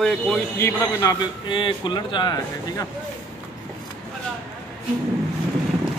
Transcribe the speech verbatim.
कोई की मतलब कोई ना ये कुल्लड़ चाह है ठीक है।